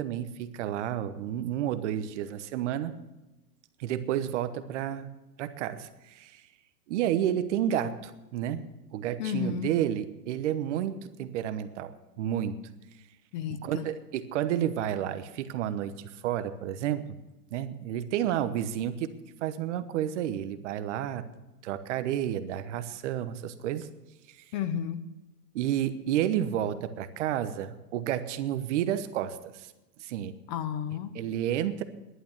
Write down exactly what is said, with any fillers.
também fica lá um, um ou dois dias na semana e depois volta para casa. E aí ele tem gato, né? O gatinho uhum. dele, ele é muito temperamental, muito. E quando, e quando ele vai lá e fica uma noite fora, por exemplo, né? Ele tem lá o vizinho que, que faz a mesma coisa aí. Ele vai lá, troca areia, dá ração, essas coisas. Uhum. E, e ele volta para casa, o gatinho vira as costas. Assim, oh. ele entra